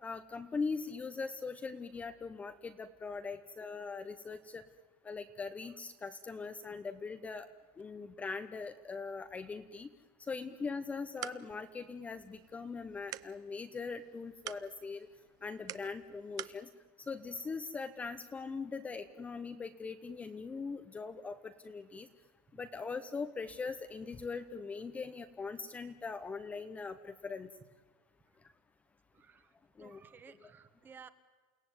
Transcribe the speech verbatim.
Uh, companies uses social media to market the products, uh, research, uh, like uh, reach customers and uh, build a mm, brand uh, identity. So influencers or marketing has become a, ma- a major tool for a sale and brand promotions. So this is uh, transformed the economy by creating a new job opportunities, but also pressures individual to maintain a constant uh, online uh, preference. Yeah. Okay. Yeah.